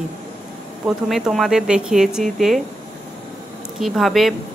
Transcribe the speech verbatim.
প্রথমে তোমাদের দেখিয়েছি যে কিভাবে